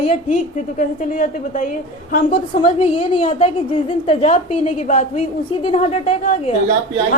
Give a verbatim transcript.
भैया ठीक थे तो कैसे चले जाते बताइए। हमको तो समझ में ये नहीं आता कि जिस दिन तेजाब पीने की बात हुई उसी दिन हार्ट अटैक आ गया।